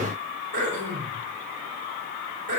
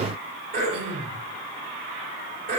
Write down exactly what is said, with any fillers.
(no speech)